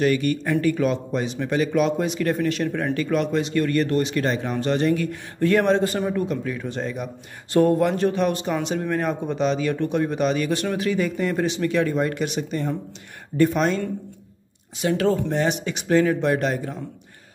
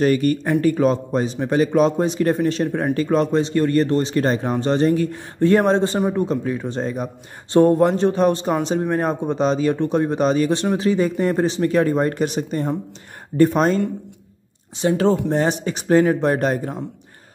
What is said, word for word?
जाएगी anti clockwise में। पहले क्लॉकवाइज की डेफिनेशन फिर एंटी क्लॉकवाइज की, और ये दो इसकी डायग्राम्स आ जाएंगी। तो ये हमारे क्वेश्चन नंबर टू कंप्लीट हो जाएगा। सो so, वन जो था उसका आंसर भी मैंने आपको बता दिया, टू का भी बता दिया। क्वेश्चन नंबर थ्री देखते हैं, फिर इसमें क्या डिवाइड कर सकते हैं हम। Define centre of mass explain it by diagram.